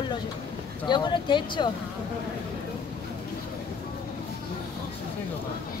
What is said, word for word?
요거는 대추.